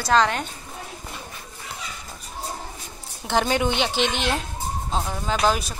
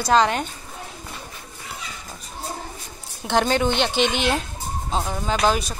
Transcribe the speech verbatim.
जा रहे हैं। घर में रूही अकेली है और मैं भविष्य